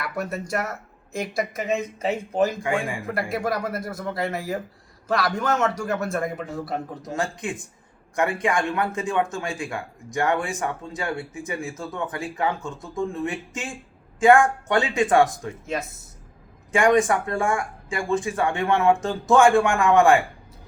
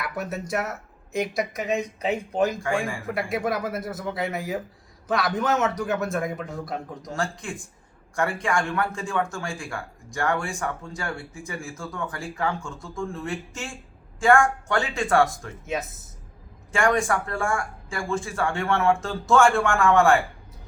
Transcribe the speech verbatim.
आपण त्यांच्या एक टक्का काही काही पॉईंट पॉईंट टक्के पण आपण त्यांच्यासमोर काही नाहीये, पण अभिमान वाटतो की आपण जरांगे पाटलांचं काम करतो. नक्कीच, कारण की अभिमान कधी वाटतो माहिती आहे का, ज्या वेळेस आपण ज्या व्यक्तीच्या नेतृत्वाखाली काम करतो तो व्यक्ती त्या क्वालिटीचा असतोय. यस, त्यावेळेस आपल्याला त्या गोष्टीचा अभिमान वाटतो. तो अभिमान आम्हाला आहे